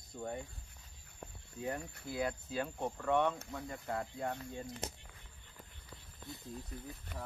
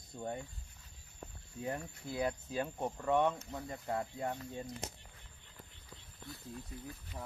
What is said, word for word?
สวยเสียงเขียดเสียงกบร้องบรรยากาศยามเย็นวิถีชีวิตชาว